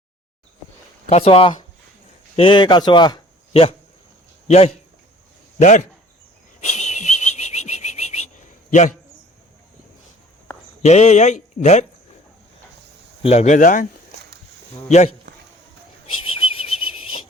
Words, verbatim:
कासवा ए कासवा या याय धर याय याय याय धर लगे जान याय